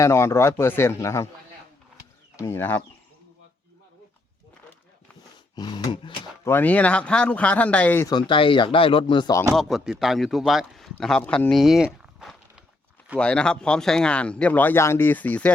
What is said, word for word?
แน่นอนร้อยเปอร์เซ็นต์นะครับนี่นะครับตัวนี้นะครับถ้าลูกค้าท่านใดสนใจอยากได้รถมือสองก็กดติดตาม YouTube ไว้นะครับคันนี้สวยนะครับพร้อมใช้งานเรียบร้อยยางดีสี่เส้น